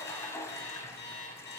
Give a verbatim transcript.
(no speech)